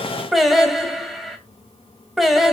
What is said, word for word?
(no speech)